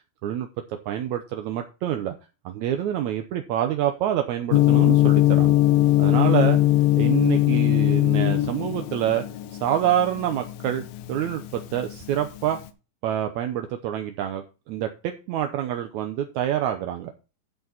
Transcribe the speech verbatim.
தொழில்நுட்பத்த பயன்படுத்துறது மட்டும் இல்ல, அங்க இருந்து நம்ம எப்படி பாதுகாப்பா அத பயன்படுத்தணும்னு சொல்லி தராங்க. அதனால இன்னைக்கு ந சமூகத்துல சாதாரண மக்கள் தொழில்நுட்பத்த சிறப்பா ப பயன்படுத்த தொடங்கிட்டாங்க. இந்த டெக் மாற்றங்களுக்கு வந்து தயாராகுறாங்க.